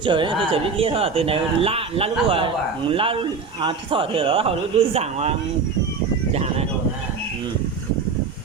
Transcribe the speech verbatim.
trời nó trời biết liếc thôi từ này lạ lạ lúc rồi lạ à thọ thì đó họ đưa giảng mà giảng này